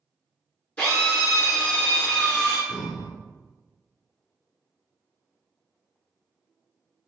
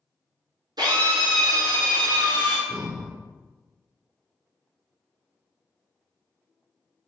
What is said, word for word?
(no speech)